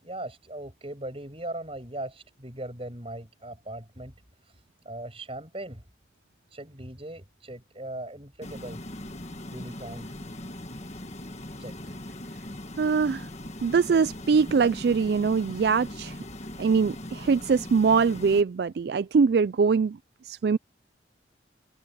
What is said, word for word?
Yacht, okay, buddy. We are on a yacht bigger than my apartment. Uh, champagne. Check D J. Check uh, inflatable unicorn. Check. Uh, this is peak luxury, you know. Yacht, I mean, hits a small wave, buddy. I think we're going swimming.